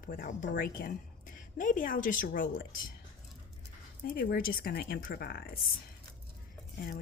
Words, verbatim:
without breaking. Maybe I'll just roll it. Maybe we're just going to improvise. And